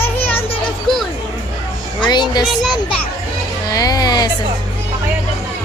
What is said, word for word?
We're under the school. We're in the school. Yes.